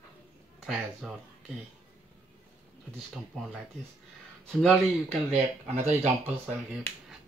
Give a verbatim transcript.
triazole. Okay, so this compound like this. Similarly, you can react another examples I will give.